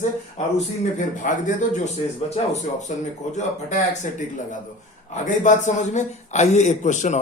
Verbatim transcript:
से और उसी में फिर भाग दे दो, जो शेष बचा उसे ऑप्शन में खोजो और फटाक से टिक लगा दो। आ गई बात समझ में? आइए एक क्वेश्चन और